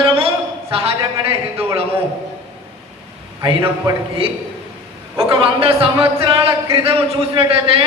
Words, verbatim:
సహజంగానే హిందువులము. అయినప్పటికీ ఒక వంద సంవత్సరాల క్రితం చూసినట్టయితే